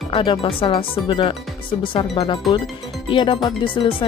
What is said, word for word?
ada masalah sebesar manapun, ia dapat diselesaikan